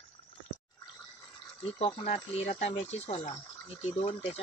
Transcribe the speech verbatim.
ही कोकणातली रतांब्याची सोला, मेथी दोन त्याच्या